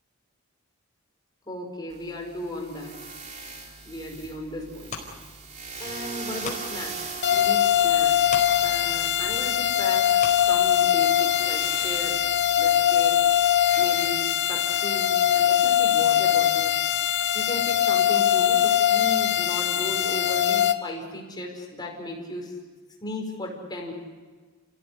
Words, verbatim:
Okay, we are two on that. We agree on this point. And what about snacks? Evening snacks. Uh, I'm going to pack some basics like chips, biscuits, maybe sattu, and definitely water bottle. You can pick something too, but please not those overly spicy chips that make you s- sneeze for ten.